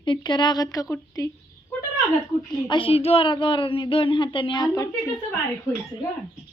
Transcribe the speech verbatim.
इतक्या रागात का कुठती? कुठं रागात कुठली? अशी जोरा जोराने दोन हाताने आपण कसं बारीक व्हायचं ग?